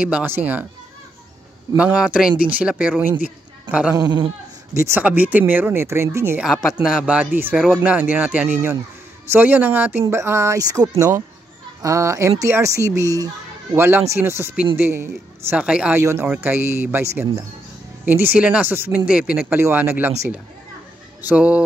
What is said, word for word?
Iba kasi nga, mga trending sila pero hindi parang dito sa Cavite meron eh, trending eh, apat na bodies. Pero wag na, hindi na natin anin yun. So yun ang ating uh, scoop, no? Uh, M T R C B, walang sinususpinde sa kay Ayon or kay Vice Ganda. Hindi sila nasuspinde, pinagpaliwanag lang sila. So